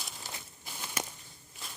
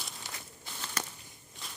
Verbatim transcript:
(no speech)